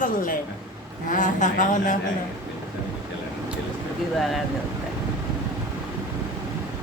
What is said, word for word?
అవునవును.